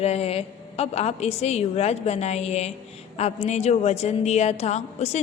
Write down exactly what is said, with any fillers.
है। अब आप इसे युवराज बनाइए। आपने जो वचन दिया था उसे